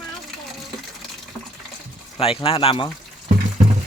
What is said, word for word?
lại khá đâm không